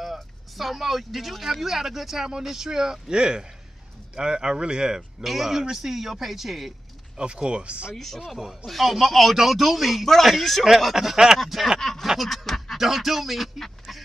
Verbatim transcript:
Uh, so Mo, did you have you had a good time on this trip? Yeah, I, I really have. No lie. And you received your paycheck. Of course. Are you sure? Of course. Oh, Mo, oh, don't do me. But are you sure? don't, don't, don't do me.